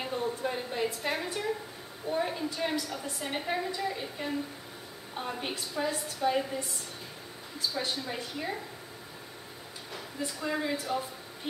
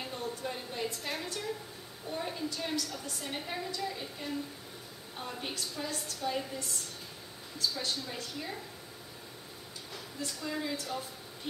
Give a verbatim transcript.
angle divided by its perimeter, or in terms of the semi-perimeter, it can uh, be expressed by this expression right here, the square root of